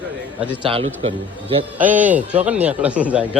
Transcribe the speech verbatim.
આજે ચાલુ જ કર્યું એ ચોકન ને આકડા શું જાય